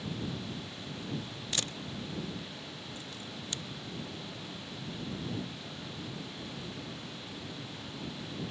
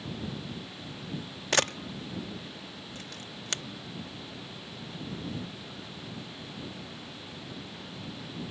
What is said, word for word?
(no speech)